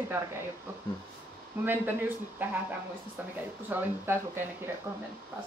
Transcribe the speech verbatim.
tärkeä juttu. Hmm. Mä menen tänne just nyt tähän, tää muistista mikä juttu se oli, nyt täytyy lukea ne kirjat, kun on mennyt päässä.